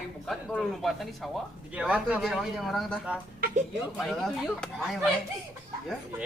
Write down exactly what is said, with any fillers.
Bukan baru lompatan di sawah. Jewang tuh jewang yang orang tah. Iya, main itu yuk. Main main. Ya.